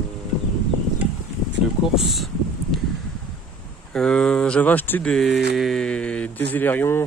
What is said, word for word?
de course. Euh, j'avais acheté des, des Elerions